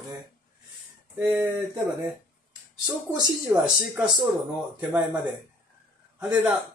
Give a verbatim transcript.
ね。えー、例えばね、走行指示は C 滑走路の手前まで、羽田